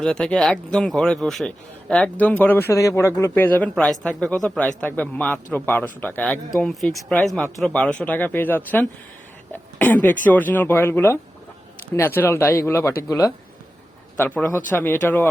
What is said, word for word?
থেকে একদম ঘরে বসে একদম ঘরে বসে থেকে প্রোডাক্টগুলো পেয়ে যাবেন। প্রাইস থাকবে কত? প্রাইস থাকবে মাত্র বারোশো টাকা, একদম ফিক্সড প্রাইস, মাত্র বারোশো টাকা পেয়ে যাচ্ছেন বেক্সি অরিজিনাল ভয়েলগুলা, ন্যাচারাল ডাই এগুলা, বাটিকগুলা। তারপরে হচ্ছে আমি এটারও